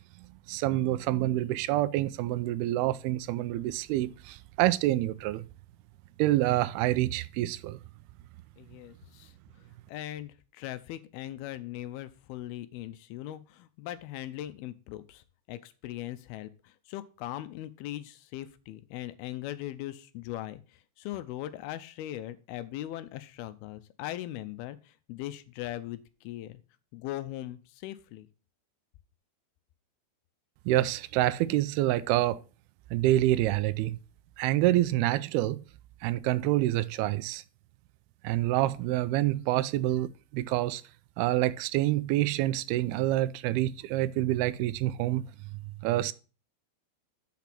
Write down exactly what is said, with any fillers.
Some someone will be shouting, someone will be laughing, someone will be asleep. I stay neutral till uh, I reach peaceful. Yes, and traffic anger never fully ends, you know, but handling improves, experience help. So calm increase safety and anger reduce joy. So road are shared, everyone struggles. I remember this drive with care. Go home safely. Yes, traffic is like a daily reality. Anger is natural and control is a choice. And laugh uh, when possible because uh, like staying patient, staying alert, reach uh, it will be like reaching home uh,